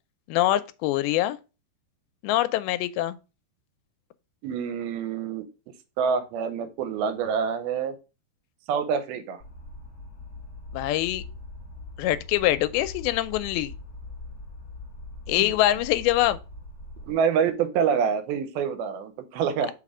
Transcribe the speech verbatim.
North Korea, North America. हम्म, इसका है, मेरे को लग रहा है साउथ अफ्रीका। भाई रट के बैठो क्या इसकी जन्म कुंडली? एक बार में सही जवाब। मैं भाई तुक्का लगाया, सही सही बता रहा हूँ, तुक्का लगाया।